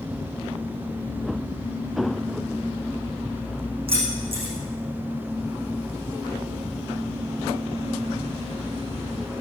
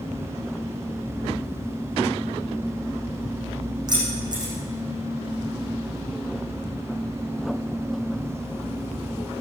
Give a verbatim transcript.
(no speech)